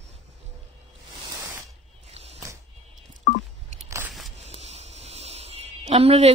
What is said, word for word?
আমরা